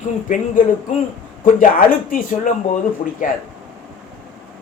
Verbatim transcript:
பெண்களுக்கும் கொஞ்சம் அழுத்தி சொல்லும் போது பிடிக்காது.